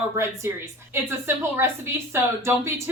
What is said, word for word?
bread series. It's a simple recipe, so don't be too